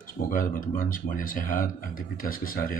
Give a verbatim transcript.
Semoga teman-teman semuanya sehat, aktivitas keseharian